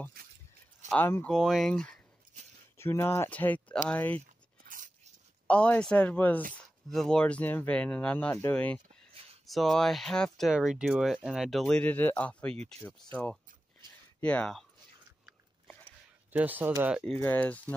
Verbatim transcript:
I'm going to not take, I, all I said was the Lord's name in vain, and I'm not doing, so I have to redo it, and I deleted it off of YouTube, so, yeah, just so that you guys know.